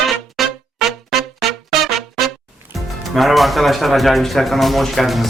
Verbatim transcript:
Merhaba arkadaşlar, Acayip İşler kanalına hoş geldiniz.